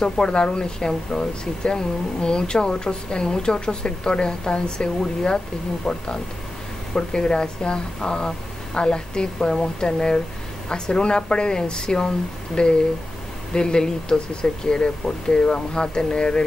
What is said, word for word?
Por dar un ejemplo, existen muchos otros, en muchos otros sectores, hasta en seguridad es importante, porque gracias a, a las T I C podemos tener, hacer una prevención de, del delito, si se quiere, porque vamos a tener el